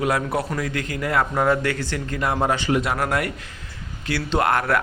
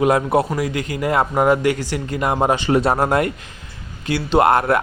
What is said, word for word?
আমি কখনোই দেখি নাই, আপনারা দেখেছেন কিনা আমার আসলে জানা নাই। কিন্তু আর